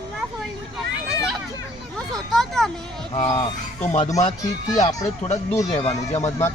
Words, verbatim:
હા તો મધમાખીથી આપણે થોડાક દૂર રહેવાનું, જ્યાં મધમાખી